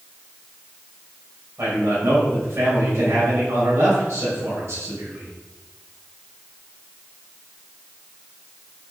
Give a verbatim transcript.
I do not know that the family can have any honor left, said Florence severely.